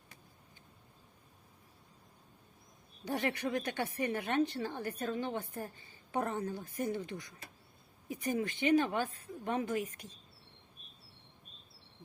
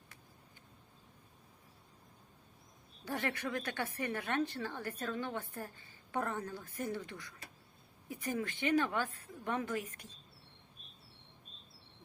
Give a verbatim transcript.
Навіть якщо ви така сильна жінка, але все одно вас це поранило сильно в душу. І цей мужчина вас, вам близький.